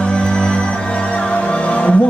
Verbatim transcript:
One.